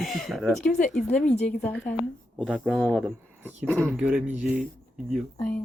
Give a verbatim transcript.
Hiç kimse izlemeyecek zaten. Odaklanamadım. Kimsenin göremeyeceği video. Aynen.